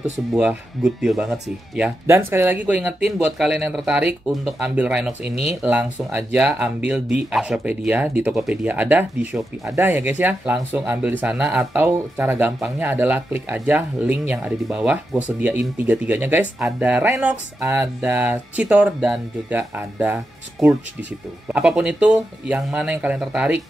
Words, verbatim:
itu sebuah good deal banget sih ya. Dan sekali lagi gue ingetin buat kalian yang tertarik untuk ambil Rhinox ini, langsung aja ambil di Ashopedia, di Tokopedia ada, di Shopee ada ya guys ya. Langsung ambil di sana, atau cara gampangnya adalah klik aja link yang ada di bawah. Gue sediain tiga-tiganya guys. Ada Rhinox, ada Cheetor, dan juga ada Scourge di situ. Apapun itu, yang mana yang kalian tertarik,